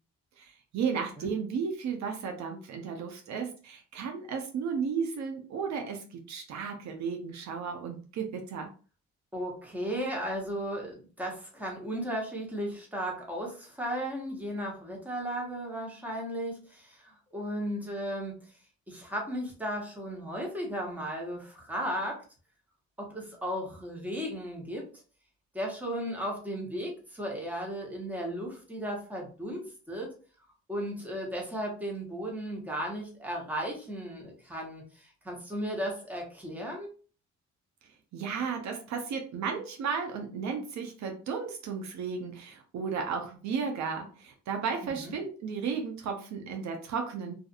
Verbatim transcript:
Je nachdem, wie viel Wasserdampf in der Luft ist, kann es nur nieseln oder es gibt starke Regenschauer und Gewitter. Okay, also das kann unterschiedlich stark ausfallen, je nach Wetterlage wahrscheinlich. Und ähm, ich habe mich da schon häufiger mal gefragt, ob es auch Regen gibt, der schon auf dem Weg zur Erde in der Luft wieder verdunstet und äh, deshalb den Boden gar nicht erreichen kann. Kannst du mir das erklären? Ja, das passiert manchmal und nennt sich Verdunstungsregen oder auch Virga. Dabei Mhm. verschwinden die Regentropfen in der trockenen